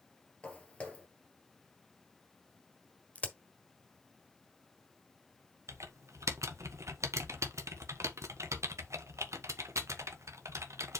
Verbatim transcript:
(no speech)